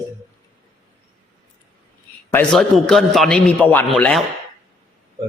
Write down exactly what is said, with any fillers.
ไปเซิร์ช กูเกิล ตอนนี้มีประวัติหมดแล้ว